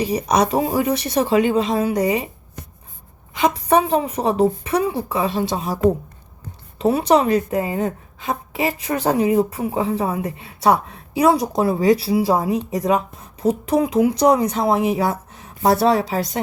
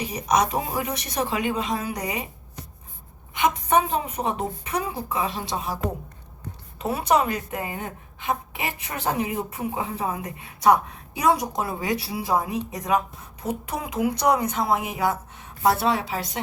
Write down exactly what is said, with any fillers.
이 아동의료시설 건립을 하는데 합산 점수가 높은 국가를 선정하고 동점일 때에는 합계 출산율이 높은 국가를 선정하는데, 자, 이런 조건을 왜 준 줄 아니? 얘들아, 보통 동점인 상황이 마지막에 발생